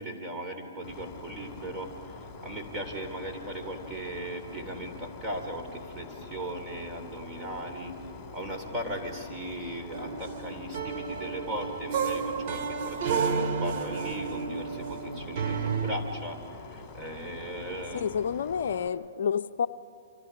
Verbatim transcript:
si ha magari un po' di corpo libero. A me piace magari fare qualche piegamento a casa, qualche flessione, addominali. Ho una sbarra che si attacca agli stipiti delle porte, magari faccio qualche trazione della sbarra lì con diverse posizioni delle braccia. Eh... Sì, secondo me lo sport